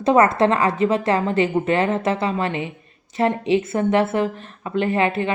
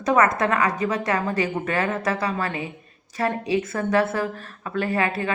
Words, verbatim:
आता वाटताना अजिबात त्यामध्ये गुटळ्या राहता कामा नये. छान एकसंध असं आपलं ह्या ठिकाणी